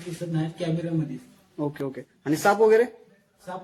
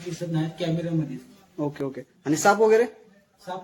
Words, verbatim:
दिसत नाही कॅमेऱ्यामध्ये. Okay okay. आणि साप वगैरे?